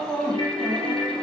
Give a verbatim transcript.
(no speech)